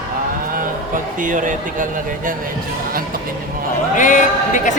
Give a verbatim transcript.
Ah, pag theoretical na ganyan, medyo antok din yung mga... Eh, hindi kasi